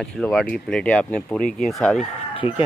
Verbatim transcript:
पाँच kilo watt की प्लेटें आपने पूरी की सारी, ठीक है।